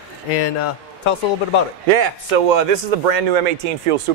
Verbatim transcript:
and uh, tell us a little bit about it. Yeah, so uh, this is the brand new M eighteen Fuel Super.